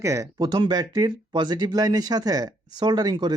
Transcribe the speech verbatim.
প্রথম ব্যাটারির পজিটিভ লাইনের সাথে সোল্ডারিং করে